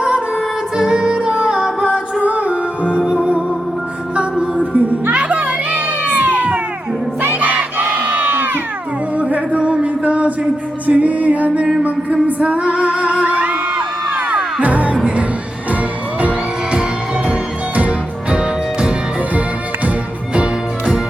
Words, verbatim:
믿어지지 않을 만큼 사랑해.